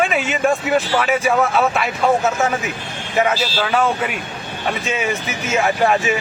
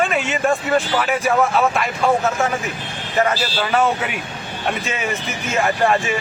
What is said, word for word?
ને એ દસ દિવસ પાડે છે, આવા આવા તાઇફાઓ કરતા નથી. ત્યારે આજે ધરણાઓ કરી અને જે સ્થિતિ એટલે આજે